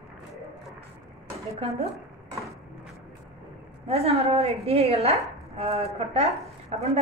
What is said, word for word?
देखंतु बस हमर रेडी हे गला खट्टा अपन